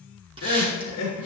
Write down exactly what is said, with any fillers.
(no speech)